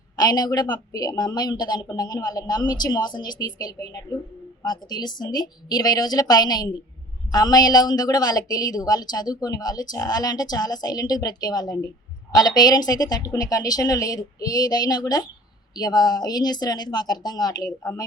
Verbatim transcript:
అయినా కూడా మా మా అమ్మాయి ఉంటుంది అనుకున్నాం, కానీ వాళ్ళని నమ్మించి మోసం చేసి తీసుకెళ్ళిపోయినట్లు మాకు తెలుస్తుంది. ఇరవై రోజుల పైన అయింది. ఆ అమ్మాయి ఎలా ఉందో కూడా వాళ్ళకి తెలియదు. వాళ్ళు చదువుకొని వాళ్ళు చాలా అంటే చాలా సైలెంట్గా బ్రతికే వాళ్ళండి. వాళ్ళ పేరెంట్స్ అయితే తట్టుకునే కండిషన్లో లేదు. ఏదైనా కూడా ఇక ఏం చేస్తారు అనేది మాకు అర్థం కావట్లేదు. అమ్మాయి